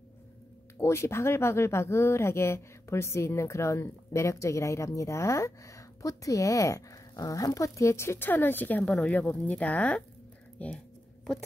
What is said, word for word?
꽃이 바글바글바글하게 볼 수 있는 그런 매력적인 아이랍니다. 포트에 어, 한 포트에 칠천 원씩에 한번 올려봅니다. 예.